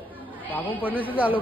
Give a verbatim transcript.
आपण पनवेलला आलो.